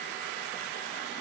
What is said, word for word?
(no speech)